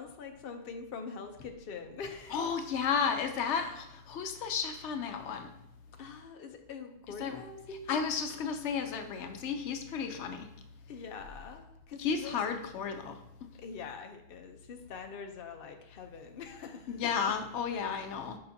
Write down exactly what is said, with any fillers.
It's like something from Hell's Kitchen. Oh yeah, is that, who's the chef on that one? Uh, is it, oh, Gordon is that, Ramsay? I was just gonna say, is it Ramsay? He's pretty funny. Yeah. He's, he's hardcore though. Yeah, he is. His standards are like heaven. Yeah, oh yeah, I know.